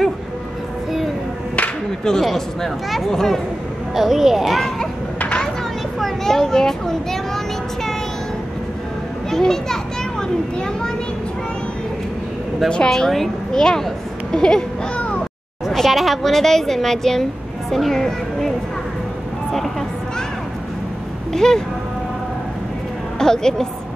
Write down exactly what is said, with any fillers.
Whew. Let me feel those muscles now. Whoa. Oh yeah. That's only for them. Go, girl. On them on the train. You see that there on them on the train? They want a train? Yeah. Yes. Oh. I gotta have one of those in my gym. It's in her room. It's at her house. Oh goodness.